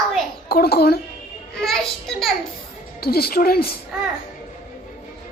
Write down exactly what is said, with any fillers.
कोण कोण? माय स्टुडंट्स. तुझे स्टुडंट्स?